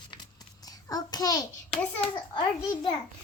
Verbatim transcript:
Okay, this is already done.